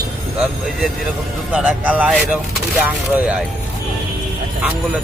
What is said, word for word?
কারণ ওই যে যেরকম জুতাটা কালা এরকম দুইটা আঙ্গুল হয় আঙ্গুলের